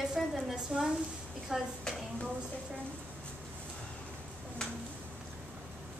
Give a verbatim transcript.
Different than this one because the angle is different. Um,